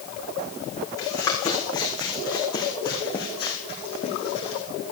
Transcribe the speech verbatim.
(no speech)